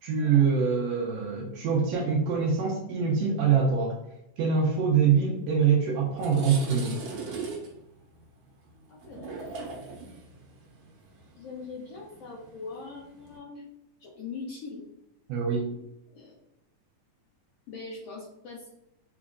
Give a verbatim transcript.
tu, euh, tu obtiens une connaissance inutile aléatoire. Quelle info débile aimerais-tu apprendre en premier? J'aimerais bien savoir. Genre inutile. Euh, oui. Ben, je pense pas.